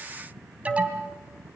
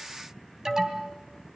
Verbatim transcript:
(no speech)